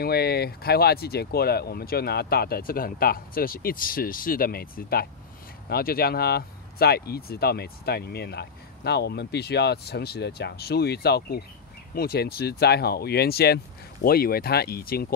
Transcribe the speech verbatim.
因为开花季节过了，我们就拿大的，这个很大，这个是一尺式的美植袋，然后就将它再移植到美植袋里面来。那我们必须要诚实的讲，疏于照顾，目前植栽哈，原先我以为它已经过。